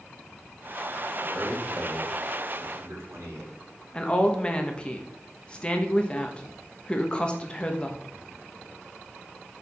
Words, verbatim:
An old man appeared, standing without, who accosted her thus.